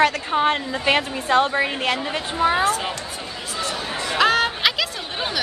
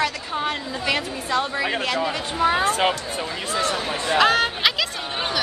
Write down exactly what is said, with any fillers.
At the con, and the fans will be celebrating the end of it tomorrow. So, so when you say something like that, um, I guess a little